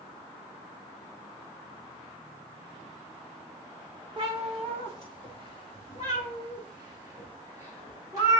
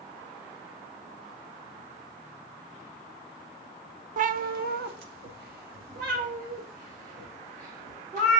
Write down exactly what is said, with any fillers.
(no speech)